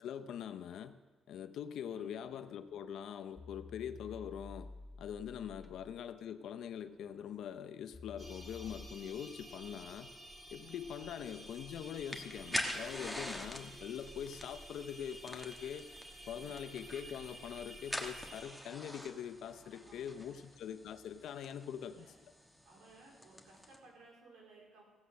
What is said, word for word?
செலவு பண்ணாம, அத தூக்கி ஒரு வியாபாரத்தில போடலாம். அவங்களுக்கு ஒரு பெரிய தொகை வரும். அது வந்து நம்ம வருங்காலத்துக்கு குழந்தைங்களுக்கு வந்து ரொம்ப யூஸ்ஃபுல்லா இருக்கும். உபயோகமா இருக்கும்னு யோசிச்சு பண்ணா, எப்படி பண்றானுங்க கொஞ்சம் கூட யோசிக்காம. அதாவது எப்படின்னா, வெளில போய் சாப்பிடுறதுக்கு பணம் இருக்கு. பொறந்த நாளைக்கு கேக் வாங்க பணம் இருக்கு. போய் சரக்கு தண்ணி அடிக்கிறதுக்கு காசு இருக்கு. ஊர் சுத்துறதுக்கு காசு இருக்கு. ஆனா எனக்கு குடுக்க காசு இல்ல. அவன் ஒரு கஷ்டப்படுற சூழல்ல இருக்கான்.